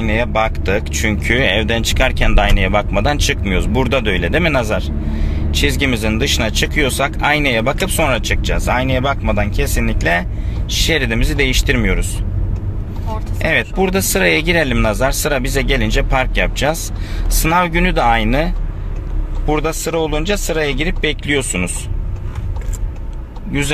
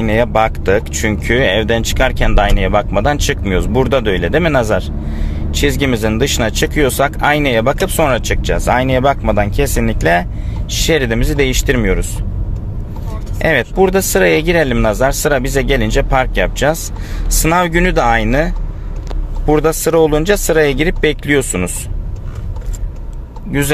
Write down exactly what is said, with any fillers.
Aynaya baktık çünkü evden çıkarken de aynaya bakmadan çıkmıyoruz. Burada da öyle değil mi Nazar? Çizgimizin dışına çıkıyorsak aynaya bakıp sonra çıkacağız. Aynaya bakmadan kesinlikle şeridimizi değiştirmiyoruz. Evet, burada sıraya girelim Nazar. Sıra bize gelince park yapacağız. Sınav günü de aynı. Burada sıra olunca sıraya girip bekliyorsunuz. Güzel.